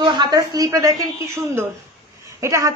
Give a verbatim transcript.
তো হাতার স্লিপটা দেখেন কি সুন্দর, এটা